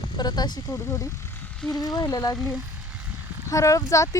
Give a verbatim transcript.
परत अशी थोडी थोडी हिरवी व्हायला लागली. हरळ जाती